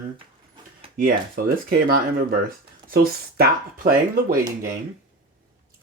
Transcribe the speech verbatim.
Mm-hmm. Yeah, so this came out in reverse. So stop playing the waiting game.